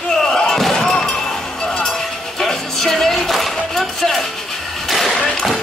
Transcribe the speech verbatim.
Das ist Chemie, was man nützt.